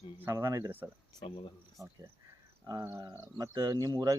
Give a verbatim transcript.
ಸಮಾಧಾನ ಇದ್ರಿ ಸರ್? ಸಮಾಧಾನ. ಓಕೆ. ಮತ್ತು ನಿಮ್ಮ ಊರಾಗ